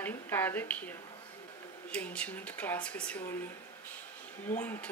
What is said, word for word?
limpada aqui, ó. Gente, muito clássico esse olho. Muito.